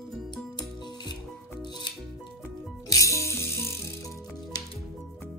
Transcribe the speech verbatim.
(no speech)